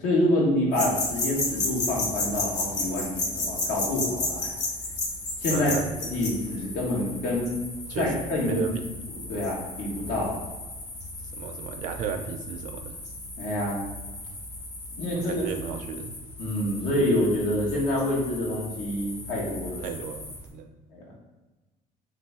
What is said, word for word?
所以如果你把时间尺度放宽到好几万年的话，高度好来，现在历史根本跟在跟你们比，对啊，比不到。什么什么亚特兰蒂斯什么的。哎呀，因为这个也蛮有趣的。嗯，所以我觉得现在未知的东西太多了。太多了。